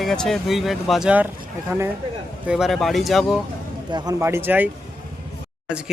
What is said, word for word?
গেছে দুই বেড বাজার এখানে, তো এবারে বাড়ি যাব। তো এখন বাড়ি যাই। আজকে